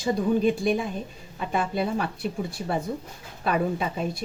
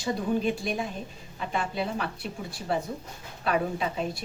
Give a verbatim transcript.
धुवून घेतलेला आहे. आता आपल्याला मागची पुढची बाजू काढून टाकायची.